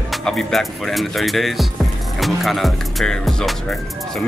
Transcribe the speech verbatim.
I'll be back before the end of thirty days, and we'll kind of compare the results, right? So